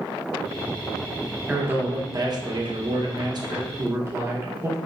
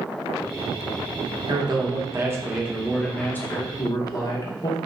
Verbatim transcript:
Aaron Bill, dash, we get the reward advance, who replied,